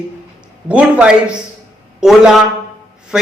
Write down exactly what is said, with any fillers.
good vibes, Ola,